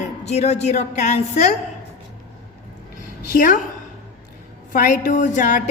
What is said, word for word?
zero zero cancel. Here five twos are